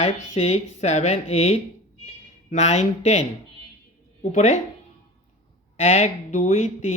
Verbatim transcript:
five six seven eight nine ten উপরে এক দুই তিন